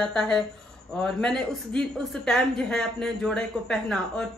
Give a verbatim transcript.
जाता है। और मैंने उस दिन उस टाइम जो है अपने जोड़े को पहना और